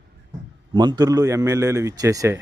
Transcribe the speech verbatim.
మంత్రులు ఎమ్మెల్యేలు ఇచ్చేసే